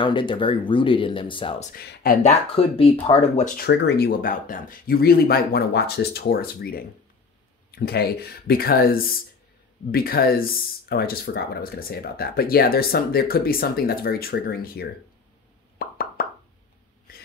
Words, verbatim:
grounded, they're very rooted in themselves. And that could be part of what's triggering you about them. You really might want to watch this Taurus reading, okay? Because, because, oh, I just forgot what I was going to say about that. But yeah, there's some, there could be something that's very triggering here.